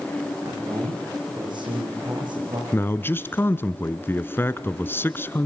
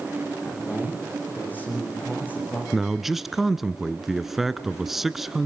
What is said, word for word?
Now just contemplate the effect of a six hundred